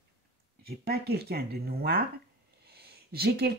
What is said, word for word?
j'ai pas quelqu'un de noir, j'ai quelqu'un